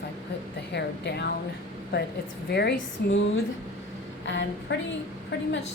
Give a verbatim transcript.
I put the hair down, but it's very smooth and pretty pretty much